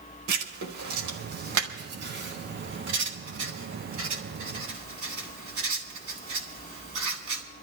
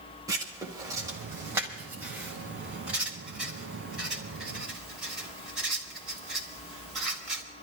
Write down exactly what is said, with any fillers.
(no speech)